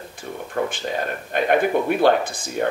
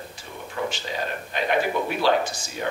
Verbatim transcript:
to approach that. And I, I think what we'd like to see are